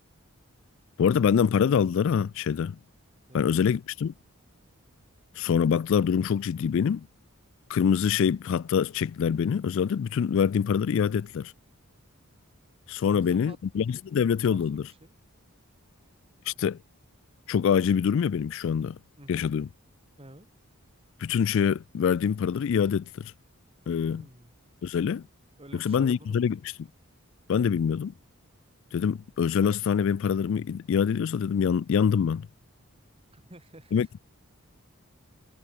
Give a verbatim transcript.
Bu arada benden para da aldılar ha şeyde. Ben özele gitmiştim. Sonra baktılar durum çok ciddi benim. Kırmızı şey hatta çektiler beni. Özelde bütün verdiğim paraları iade ettiler. Sonra beni Oha, ambulansla devlete nasıl bir yolladılar. şey? İşte çok acil bir durum ya benim şu anda Hı hı. yaşadığım. Evet. Bütün şeye verdiğim paraları iade ettiler. Ee, Hmm. özele. Öyle bir Yoksa şey ben de ilk olduğunu özele bilmiyordum. gitmiştim. Ben de bilmiyordum. Dedim özel hastane benim paralarımı i- iade ediyorsa dedim yan- yandım ben. Demek